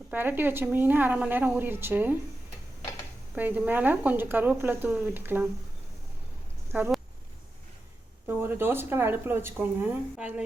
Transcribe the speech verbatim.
பெரட்டி வச்ச மீன் அரை மணி நேரம் ஊறிடுச்சு. இப்போ இது மேலே கொஞ்சம் கருவேப்பிலை தூவி விட்டுக்கலாம். கருவே இப்போ ஒரு தோசைக்கல் அடுப்பில் வச்சுக்கோங்க. அதில்